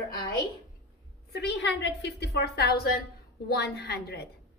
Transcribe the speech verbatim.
ay three hundred fifty-four thousand one hundred.